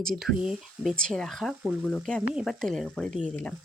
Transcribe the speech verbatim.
এই যে ধুয়ে বেছে রাখা ফুলগুলোকে আমি এবার তেলের উপরে দিয়ে দিলাম।